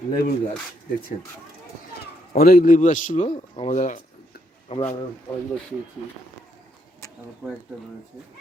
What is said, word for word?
লেবুর গাছ দেখছেন, অনেক লেবু আসছিল আমাদের, আমরা অনেকগুলো খেয়েছি, তারপর কয়েকটা রয়েছে।